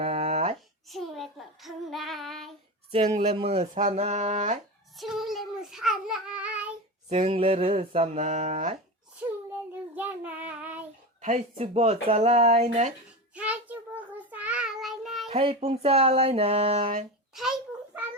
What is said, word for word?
Ai sinh nhật một tháng này sinh lên mưa sa này sinh lên mưa sa này sinh lên rư sa này sinh lên rư sa này thay chú bò sa lai này thay chú bò sa lai này thay bung sa lai này thay